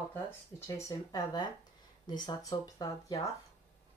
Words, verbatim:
I qesim edhe disa copë djath.